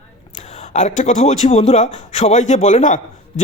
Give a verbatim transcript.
আরেকটা কথা বলছি বন্ধুরা, সবাই যে বলে না